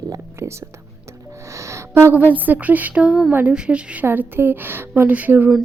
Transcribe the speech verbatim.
প্রিয় শ্রোতা বন্ধুরা, ভগবান শ্রীকৃষ্ণ মানুষের স্বার্থে, মানুষের